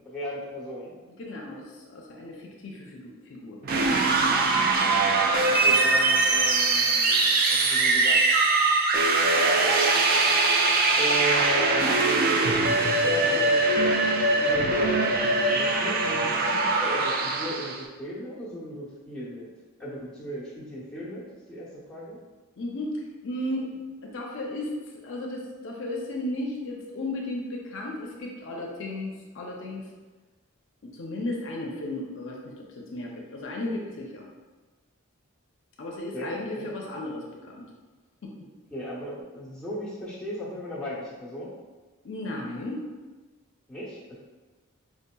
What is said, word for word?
reale Person? Genau, das ist also eine fiktive Figur. Also beziehungsweise spielt sie im Film mit? Das ist die erste Frage. Mhm. Dafür ist, also das, dafür ist sie nicht jetzt unbedingt bekannt. Es gibt allerdings, allerdings zumindest einen Film, ich weiß nicht, ob es jetzt mehr gibt. Also einen gibt es sicher. Aber sie ist ja eigentlich für was anderes bekannt. Ja, aber so wie ich es verstehe, ist auf jeden Fall eine weibliche Person. Nein. Nicht?